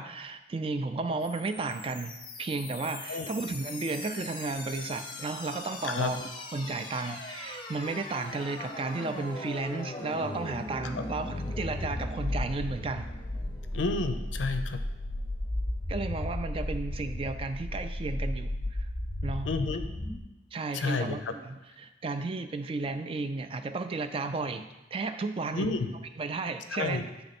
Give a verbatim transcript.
จริง ๆ ผมก็มองว่ามันไม่ต่างกัน เพียงแต่ว่าถ้าพูดถึงเงินเดือน ก็คือทำงานบริษัทเนาะ เราก็ต้องต่อรองครับ คนจ่ายตังค์ มันไม่ได้ต่างกันเลยกับการที่เราเป็น Freelance แล้วเราต้องหาตังค์ ครับ เราก็ต้องเจรจากับคนจ่ายเงินเหมือนกัน อืม ใช่ครับ ก็เลยมองว่ามันจะเป็นสิ่งเดียวกันที่ใกล้เคียงกันอยู่เนาะ อือฮึ ใช่ ใชเพียงแต่ว่า ครับ การที่เป็น Freelance เองเนี่ย อาจจะต้องเจรจาบ่อย แทบทุกวัน อืม ก็เป็นไปได้ ใชใช่ ่ไหม?